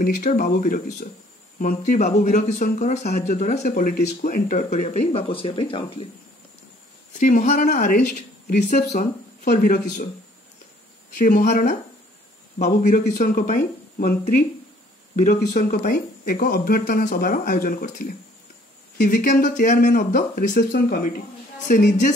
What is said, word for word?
Minister बाबू वीरकिशोर मंत्री बाबू वीरकिशोर साहाय्य द्वारा से पॉलिटिक्स को एंटर करने Pashiya चाहूले। Shri Maharana arrest reception for वीरकिशोर Shri Maharana बाबू वीरकिशोर मंत्री वीरकिशोर एक अभ्यर्थना सभार आयोजन करथिले। He became the chairman of the reception committee. से निजे